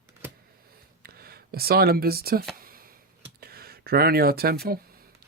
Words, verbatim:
Asylum Visitor, Drowneyard Temple,